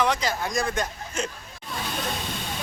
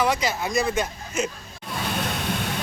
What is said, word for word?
okay ಹಂಗೆ ಬಿದ್ದೆ